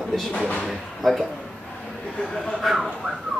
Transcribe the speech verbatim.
This should be on here. Okay.